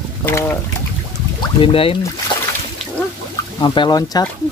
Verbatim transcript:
Kalau pindahin sampai loncat.